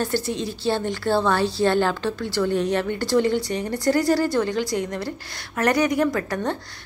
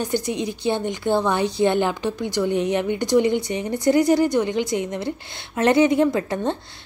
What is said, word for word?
അനുസരിച്ച് ഇരിക്കുക, നിൽക്കുക, വായിക്കുക, ലാപ്ടോപ്പിൽ ജോലി ചെയ്യുക, വീട്ടു ജോലികൾ ചെയ്യുക, അങ്ങനെ ചെറിയ ചെറിയ ജോലികൾ ചെയ്യുന്നവർ വളരെയധികം പെട്ടെന്ന്